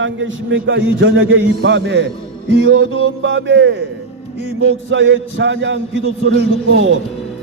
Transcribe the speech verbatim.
안 계십니까? 이 저녁에, 이 밤에, 이 어두운 밤에 이 목사의 찬양 기도소리를 듣고